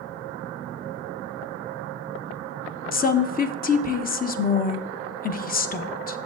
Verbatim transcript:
Some fifty paces more, and he stopped.